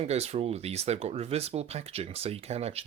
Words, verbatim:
goes for all of these. They've got reversible packaging, so you can actually